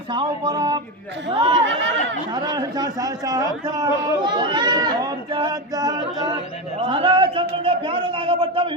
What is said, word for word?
sao para sara sara sara sara sara sara sara